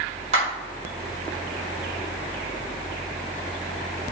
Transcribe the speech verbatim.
(no speech)